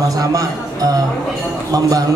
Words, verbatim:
Sama-sama uh, membangun